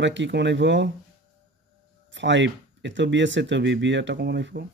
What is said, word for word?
আমরা কি কমন আইব five এত b আছে তো b b এটা কমন আইব